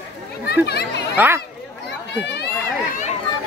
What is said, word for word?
Hả?